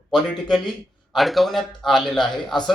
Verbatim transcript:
politically अडकवण्यात आलेलं आहे असं